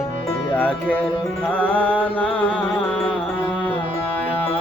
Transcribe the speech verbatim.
আখের খানা